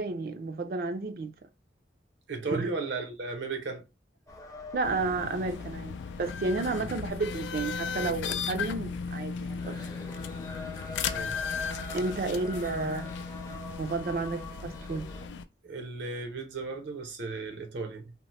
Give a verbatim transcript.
يعني المفضل عندي بيتزا. ايطالي ولا الامريكان؟ لا، آه، امريكان عادي. بس يعني انا عامه بحب البيتزا، يعني حتى لو ايطاليان عادي يعني. انت ايه المفضل عندك في الفاست فود؟ البيتزا برضه، بس الايطالي.